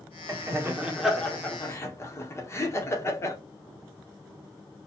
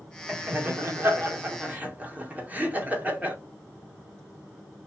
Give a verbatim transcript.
(no speech)